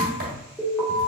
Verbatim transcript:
(no speech)